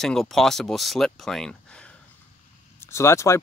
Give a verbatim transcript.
single possible slip plane. So that's why